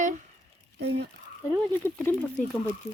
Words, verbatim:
ഒരു വഴിക്ക് ഇത്രയും പ്രസവിക്കാൻ പറ്റൂ.